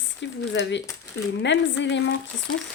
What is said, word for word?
Si vous avez les mêmes éléments qui sont